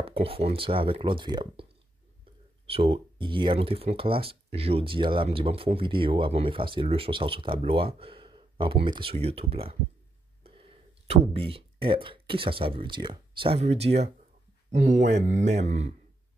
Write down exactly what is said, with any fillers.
confondre ça avec l'autre verbe. So, hier nous te font classe, jeudi à la me dit bon faire une vidéo avant me faire leçon ça sur tableau pour mettre sur YouTube là. To be, être, qui ça ça veut dire? Ça veut dire moi-même.